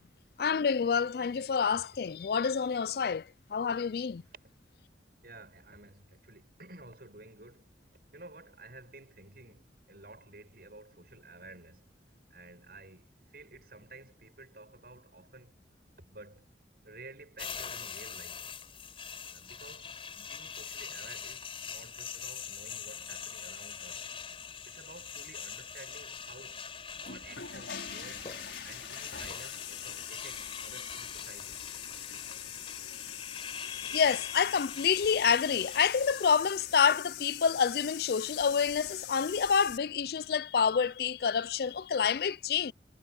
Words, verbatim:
I'm doing well. Thank you for asking. What is on your side? How have you been? Yeah, I- I'm as- actually also doing good. You know what? I have been thinking a lot lately about social awareness, and I feel it sometimes people talk about often, but rarely practice in real life. Uh, because being socially aware is not just about knowing what's happening around us, it's about truly understanding how our actions, words, and even silence affect, affect others in society. Yes, I completely agree. I think the problems start with the people assuming social awareness is only about big issues like poverty, corruption, or climate change.